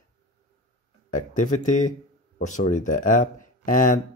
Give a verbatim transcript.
activity, or sorry, the app, and